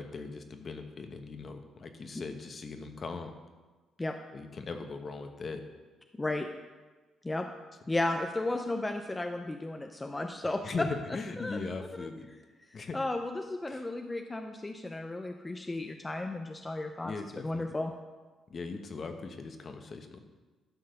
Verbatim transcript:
there just to benefit and, you know, like you said, just seeing them calm. Yep. You can never go wrong with that. Right. Yep. Yeah. If there was no benefit, I wouldn't be doing it so much. So, Yeah, I feel you. oh, well, this has been a really great conversation. I really appreciate your time and just all your thoughts. Yeah, It's been definitely. wonderful. Yeah, you too. I appreciate this conversation.